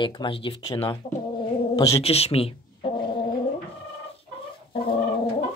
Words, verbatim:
Jak masz dziewczyno? Pożyczysz mi?